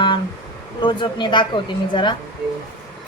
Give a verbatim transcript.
क्लोजअपने दाखवते मी जरा.